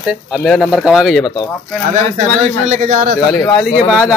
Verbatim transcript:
अब मेरा नंबर कब आएगा ये बताओ। लेके जा रहा है दिवाली के बाद